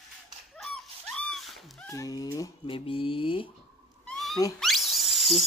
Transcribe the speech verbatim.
Oke, baby. Nih.